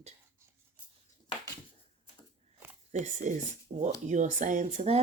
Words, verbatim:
This is what you're saying to them.